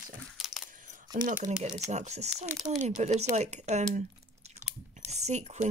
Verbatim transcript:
So I'm not going to get this out because it's so tiny, but there's like um, sequin